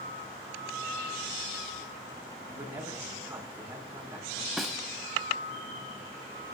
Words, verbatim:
would never